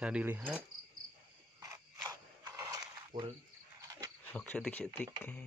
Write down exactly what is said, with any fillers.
Bisa dilihat sok setik-setik